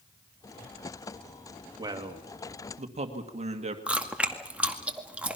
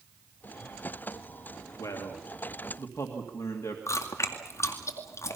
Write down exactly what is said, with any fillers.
Well, the public learned everything.